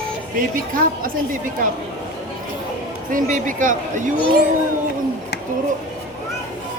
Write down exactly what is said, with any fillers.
Baby cup? Asan baby cup? Asan baby cup? Ayun! Turo.